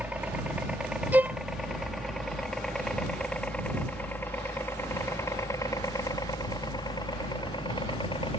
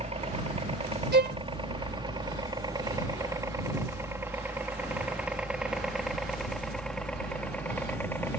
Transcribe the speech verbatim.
(no speech)